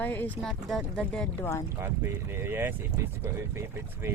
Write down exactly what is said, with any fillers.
Why is not the the dead one? Yes, if it's if it's